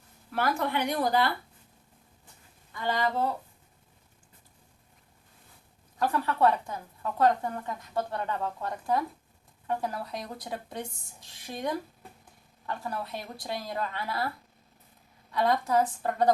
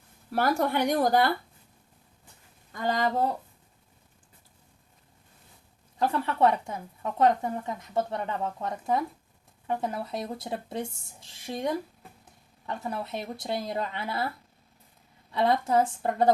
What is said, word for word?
maanta waxaan idin wadaa alaabo halkan maxaa ku aragtaan waxaa ku aragtaan halkan xabad baradha baa ku aragtaan halkan waxa igu jira bris shiidan halkan waxa igu jira yaro caano ah alaabtaas baradhada